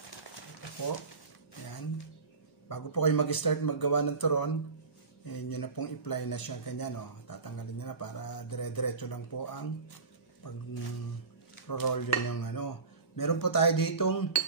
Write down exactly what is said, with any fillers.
Ito po. Ayan. Bago po kayo mag-start maggawa ng turon, eh, yun na pong i-apply na siya kanya, no? Tatanggalin nyo na para dire-diretso lang po ang pag-roll yun yung ano. Meron po tayo ditong